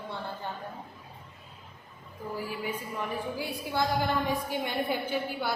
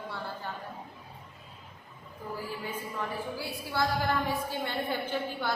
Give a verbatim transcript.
माना जाता है। तो ये बेसिक नॉलेज हो गई। इसके बाद अगर हम इसके मैन्युफैक्चर की बात